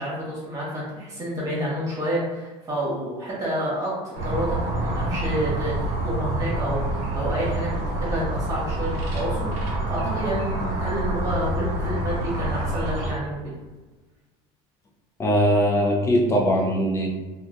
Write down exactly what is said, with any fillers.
عارفة تضبط معاك، فتحس إن أنت بعيد عنهم شوية، ف وحتى قط طلباتك ما تعرفش ت تطلبها هناك أو أو أي حاجة أنت محتاجها هيبقى صعب شوية في التواصل، فأعتقد يعني إن أنت تتعلم اللغة بالمادي كان أحسن لك يعني وكده. آه، أكيد طبعا.